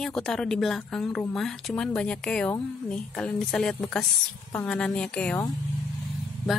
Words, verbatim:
Ini aku taruh di belakang rumah, cuman banyak keong nih, kalian bisa lihat bekas panganannya keong.